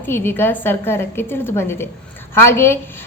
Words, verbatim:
ಇದೀಗ ಸರ್ಕಾರಕ್ಕೆ ತಿಳಿದು ಬಂದಿದೆ. ಹಾಗೆ